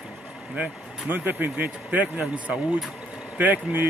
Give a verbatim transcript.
né? Não independente, técnicas de saúde, técnicos